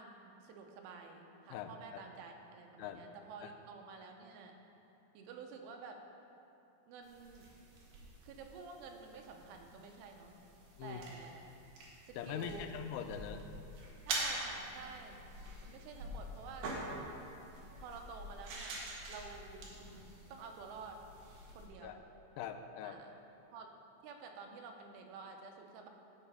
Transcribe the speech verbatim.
สะดวกสบายคหาพ่อแม่รับตามใจอะไรปๆระมาณเนี้ยแต่พอหญิงโตมาแล้วเนี่ยหญิงก็รู้สึกว่าแบบเงินคือจะพูดว่าเงินมันไม่สำคัญก็ไม่ใช่เนาะอืแต่มสแต่กิไม่ลไม่ใช่ทั้งหมดอะเนอะใช่ค่ะใช่ไม่ใช่ทั้งหมดเพราะว่าพอเราโตมาแล้วเนี่ยเราต้องเอาตัวรอดคนเดียวครับครับครัอ่าบพอเทียบกับตอนที่เราเป็นเด็กเราอาจจะสุขสบาย